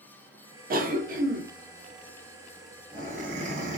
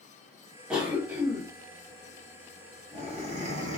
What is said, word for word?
(no speech)